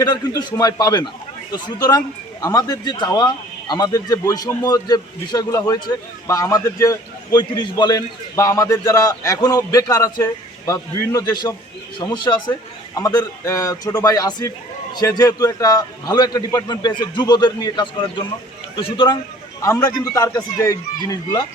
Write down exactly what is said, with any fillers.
এটার কিন্তু সময় পাবে না। তো সুতরাং আমাদের যে চাওয়া, আমাদের যে বৈষম্য যে বিষয়গুলো হয়েছে, বা আমাদের যে পঁয়ত্রিশ বলেন, বা আমাদের যারা এখনও বেকার আছে, বা বিভিন্ন যেসব সমস্যা আছে, আমাদের ছোট ভাই আসিফ সে যেহেতু একটা ভালো একটা ডিপার্টমেন্ট পেয়েছে যুবদের নিয়ে কাজ করার জন্য, তো সুতরাং আমরা কিন্তু তার কাছে যে জিনিসগুলা